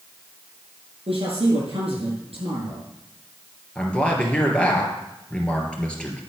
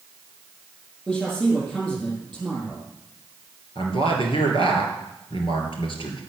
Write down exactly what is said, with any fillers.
We shall see what comes of it tomorrow. I'm glad to hear that, remarked Mister